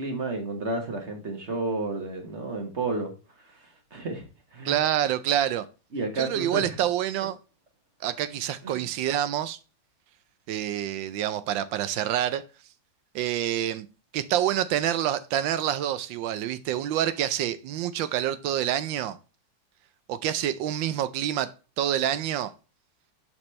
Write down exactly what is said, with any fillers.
clima y encontrabas a la gente en short, eh, ¿no? En polo. Claro, claro. Y Yo acá creo que tú igual está te... bueno, acá quizás coincidamos, eh, digamos, para, para cerrar, eh, que está bueno tenerlo- tener las dos igual, ¿viste? Un lugar que hace mucho calor todo el año o que hace un mismo clima todo el año,